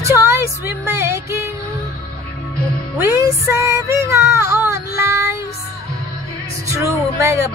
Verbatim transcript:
choice we're making. We're saving our own lives. It's true, Mega.